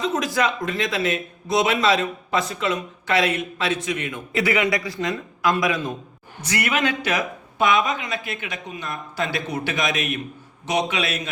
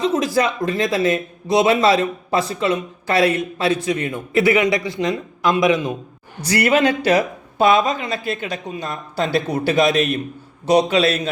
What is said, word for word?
കുടിച്ച ഉടനെ തന്നെ ഗോപന്മാരും പശുക്കളും കരയിൽ മരിച്ചു വീണു. ഇത് കണ്ട കൃഷ്ണൻ അമ്പരന്നു. ജീവനറ്റ് പാവകണക്കെ കിടക്കുന്ന തൻ്റെ കൂട്ടുകാരെയും ഗോക്കളെയും